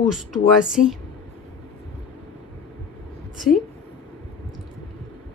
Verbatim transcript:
justo así, ¿sí?